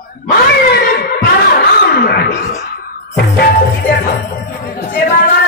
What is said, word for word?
Mari para amra. Dia dia. Dia